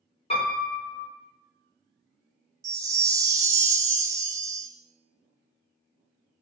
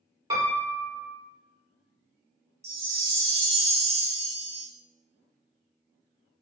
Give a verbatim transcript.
(no speech)